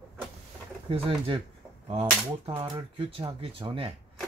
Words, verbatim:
그래서 이제 어, 모터를 교체하기 전에